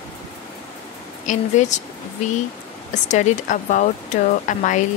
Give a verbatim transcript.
in which we studied about uh, amyl